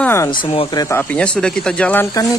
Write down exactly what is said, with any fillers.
Semua kereta apinya sudah kita jalankan nih